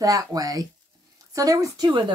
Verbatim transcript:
that way. So there was two of those.